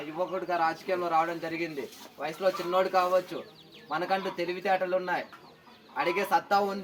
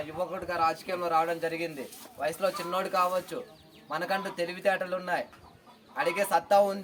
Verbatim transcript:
యువకుడిగా రాజకీయంలో రావడం జరిగింది. వయసులో చిన్నోడు కావచ్చు, మనకంటూ తెలివితేటలు ఉన్నాయి, అడిగే సత్తా ఉంది.